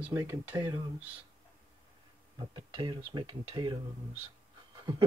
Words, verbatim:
Making potatoes. My potatoes making potatoes.